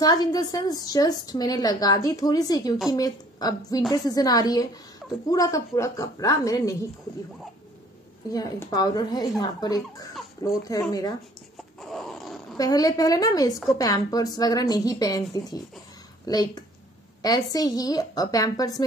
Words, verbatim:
Massage in the sense just मैंने लगा दी थोड़ी सी, क्योंकि मैं अब विंटर सीजन आ रही है तो पूरा का पूरा कपड़ा मैंने नहीं खोली हुआ। यहाँ एक पाउडर है, यहाँ पर एक क्लोथ है मेरा। पहले पहले ना मैं इसको पैम्पर्स वगैरह नहीं पहनती थी, लाइक ऐसे ही पैम्पर्स में